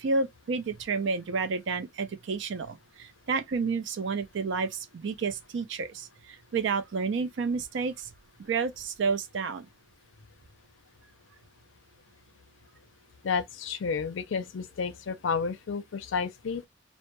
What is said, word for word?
feel predetermined rather than educational. That removes one of the life's biggest teachers. Without learning from mistakes, growth slows down. That's true, because mistakes are powerful precisely